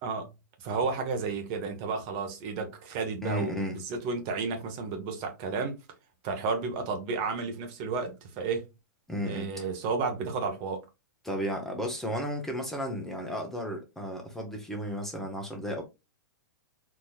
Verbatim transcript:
اه، فهو حاجة زي كده، انت بقى خلاص ايدك خدت بقى، امم. وبالذات وانت عينك مثلا بتبص على الكلام، فالحوار بيبقى تطبيق عملي في نفس الوقت، فايه امم. إيه صوابعك بتاخد على الحوار. طب يعني بص، هو انا ممكن مثلا يعني اقدر آه، افضي في يومي مثلا عشر دقايق